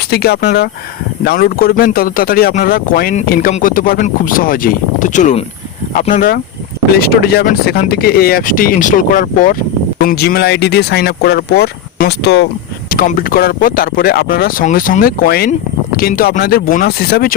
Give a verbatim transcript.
থেকে আপনারা ডাউনলোড করবেন তত তাড়াতাড়ি আপনারা কয়েন ইনকাম করতে পারবেন খুব সহজেই। তো চলুন আপনারা প্লে স্টোরে যাবেন, সেখান থেকে এই অ্যাপসটি ইনস্টল করার পর এবং জিমেল আইডি দিয়ে সাইন আপ করার পর সমস্ত কমপ্লিট করার পর তারপরে আপনারা সঙ্গে সঙ্গে কয়েন কিন্তু আপনাদের বোনাস হিসাবে